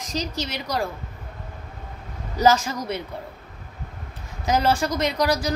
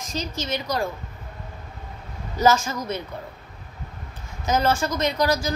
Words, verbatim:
রাশির কি বের করো, লসাগু বের করো। তাহলে লসাগু বের করার জন্য